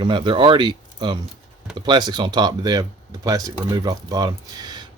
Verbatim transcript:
them out. They're already um, the plastic's on top, but they have the plastic removed off the bottom.